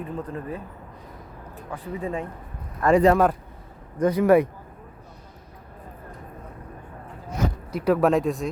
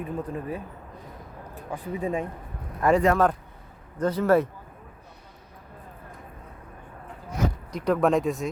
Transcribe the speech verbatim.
মতন হবে, অসুবিধা নাই। আর এই যে আমার জসিম ভাই টিকটক বানাইতেছে।